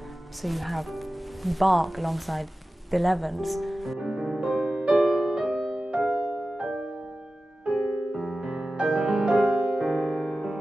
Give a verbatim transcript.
So you have Bach alongside Bill Evans.